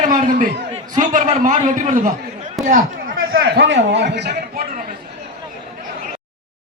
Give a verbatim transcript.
மாடு தம்பி சூப்பர் மாடு மாடு வெற்றி பெறுதுப்பா.